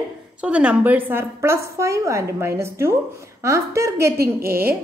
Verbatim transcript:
So the numbers are plus five and minus two. After getting A,